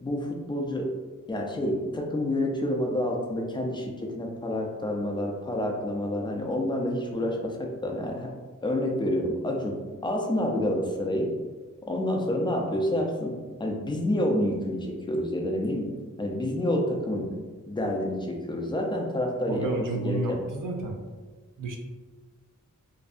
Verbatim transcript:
Bu futbolcu ya şey takım yönetiyorum adı altında kendi şirketine para aktarmalar, para aklamalar hani onlarla hiç uğraşmasak da yani örnek veriyorum Acun alsın abi Galatasaray'ı ondan sonra ne yapıyorsa yapsın. Hani biz niye onun yükünü çekiyoruz ya da ne bileyim hani biz niye o takımın derdini çekiyoruz. Zaten taraftar Okan Hoca yapması bunu gereken yaptı zaten. Dış